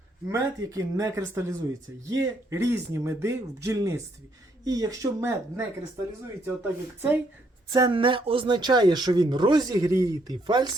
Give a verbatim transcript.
Мед, який не кристалізується. Є різні меди в бджільництві. І якщо мед не кристалізується отак, як цей, це не означає, що він розігрітий, фальс